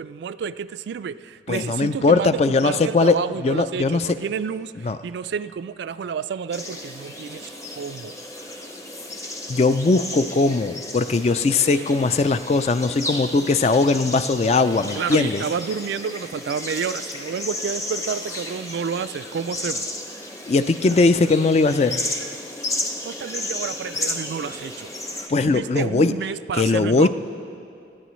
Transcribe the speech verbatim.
muerto, ¿de qué te sirve? Pues necesito no me importa, pues yo no sé cuál es, yo no, yo no sé. No tienes luz no. y no sé ni cómo carajo la vas a mandar porque no tienes cómo. Yo busco cómo, porque yo sí sé cómo hacer las cosas, no soy como tú que se ahoga en un vaso de agua, ¿me claro, entiendes? Estabas durmiendo que nos faltaba media hora, si no vengo aquí a despertarte, cabrón, no lo haces, ¿cómo hacemos? ¿Y a ti quién te dice que no lo iba a hacer? Pues también que ahora para entregar y no lo has hecho. Pues lo, lo voy, que lo voy...